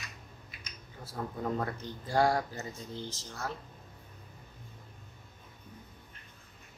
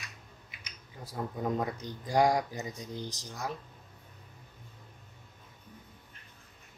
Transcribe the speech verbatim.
Lampu nomor tiga biar jadi silang.